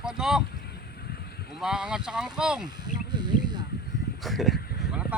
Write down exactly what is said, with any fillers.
No? Umaangat sa kangkong. Wala